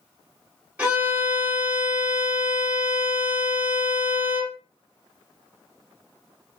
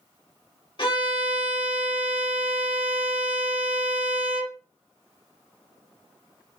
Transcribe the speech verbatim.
(no speech)